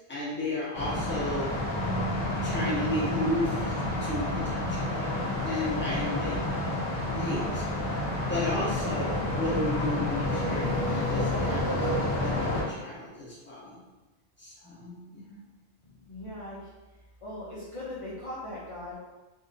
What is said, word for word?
and they are also trying to make a move to potential. And I am like, great. But also, what are we doing to make sure that doesn't happen to the child as well? So, yeah. Yeah. I, well, it's good that they caught that guy.